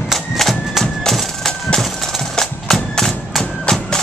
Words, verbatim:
(no speech)